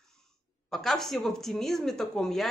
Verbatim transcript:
Пока все в оптимизме таком, я